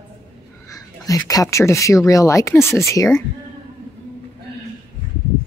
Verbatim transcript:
They've captured a few real likenesses here.